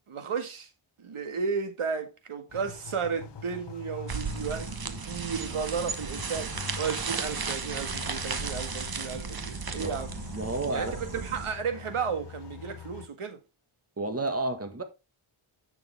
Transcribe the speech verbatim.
بخش لقيتك مكسر الدنيا وفيديوهات كتير غزارة في الانتاج وعشرين ألف ثلاثين ألف ثلاثين ألف عشرين ألف. ايه يا عم؟ ما هو يعني انت كنت محقق ربح بقى وكان بيجيلك فلوس وكده؟ والله اه كان بقى